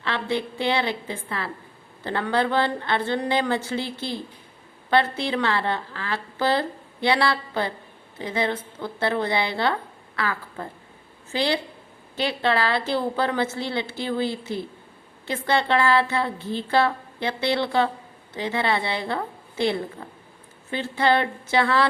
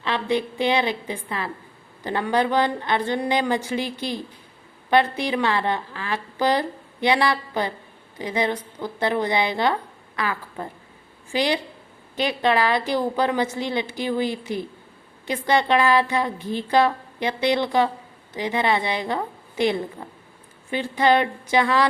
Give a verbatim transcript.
आप देखते हैं रिक्त स्थान। तो नंबर वन, अर्जुन ने मछली की पर तीर मारा, आँख पर या नाक पर? तो इधर उत्तर हो जाएगा आँख पर। फिर के कड़ाह के ऊपर मछली लटकी हुई थी, किसका कड़ाह था, घी का या तेल का? तो इधर आ जाएगा तेल का। फिर थर्ड, जहाँ